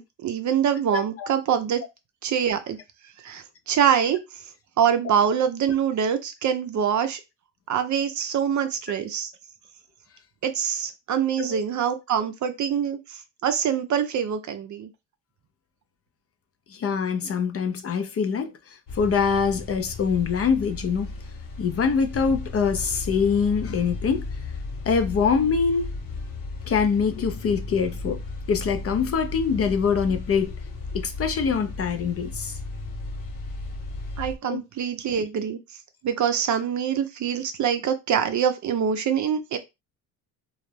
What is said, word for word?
Even the warm cup of the chai, chai or bowl of the noodles can wash away so much stress. It's amazing how comforting a simple flavor can be. Yeah, and sometimes I feel like food has its own language, you know. Even without uh, saying anything, a warm meal can make you feel cared for. It's like comforting delivered on a plate, especially on tiring days. I completely agree because some meal feels like a carry of emotion in it,